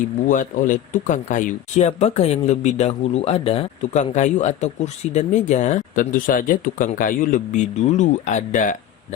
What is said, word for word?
dibuat oleh tukang kayu. Siapakah yang lebih dahulu ada, tukang kayu atau kursi dan meja? Tentu saja tukang kayu lebih dulu ada.